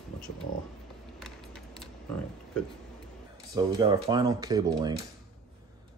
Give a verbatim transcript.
Much of all. All right, good. So we got our final cable length.